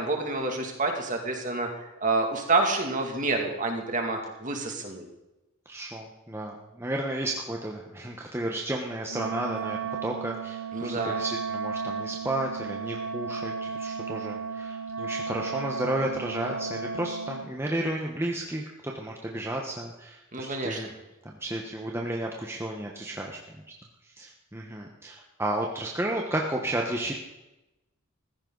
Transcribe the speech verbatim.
Вовремя ложусь спать и, соответственно, а, уставший, но в меру, а не прямо высосанный. Хорошо, да. Наверное, есть какой-то, как ты говоришь, темная сторона, да, наверное, потока. То, Ну что ты да. действительно можешь там не спать или не кушать, что тоже не очень хорошо на здоровье отражается. Или просто там игнорирование близких, кто-то может обижаться, то, Ну, что ты конечно. там все эти уведомления отключил и не отвечаешь, конечно. Мгм. А вот расскажи, вот как вообще отличить